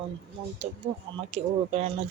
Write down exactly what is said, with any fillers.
মন্তব্য আমাকে অনুপ্রেরণা